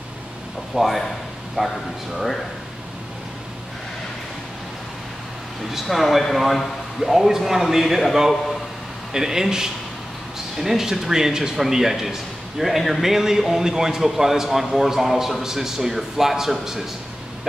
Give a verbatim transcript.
apply Tack Reducer, all right? So you just kind of wipe it on. You always want to leave it about an inch, an inch to three inches from the edges. You're, and you're mainly only going to apply this on horizontal surfaces, so your flat surfaces.